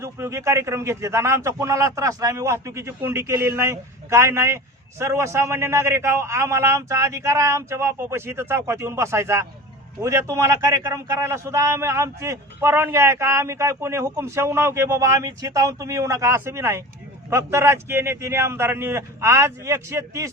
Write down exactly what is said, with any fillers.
उपयोगी कार्यक्रम घेतलेत आणि आमचा कुणाला त्रास नाही, आम्ही वाहतुकीची कोंडी केलेली नाही, काय नाही. सर्वसामान्य नागरिक आम्हाला आमचा अधिकार आहे आमच्या बापापाशी इथं चौकात येऊन बसायचा. उद्या तुम्हाला कार्यक्रम करायला सुद्धा आम्ही आमची परवानगी आहे का? आम्ही काय कोणी हुकुम शेवू नाव की बाबा आम्ही शेतावून तुम्ही येऊ नका असं बी नाही. फक्त राजकीय नेत्याने आमदारांनी आज एकशे तीस